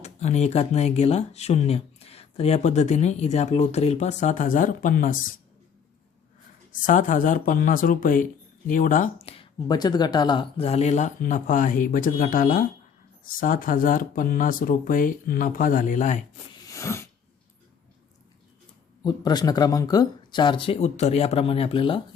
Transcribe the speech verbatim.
आणि एकातनं एक गेला शून्य. तर या पद्धतीने इथे आपलं उत्तर येईल पहा सात हजार पन्नास. सात हजार पन्नास रुपये एवढा बचत गटाला झालेला नफा आहे. बचत गटाला सात हजार पन्नास रुपये नफा झालेला आहे. प्रश्न क्रमांक चारचे उत्तर याप्रमाणे आपल्याला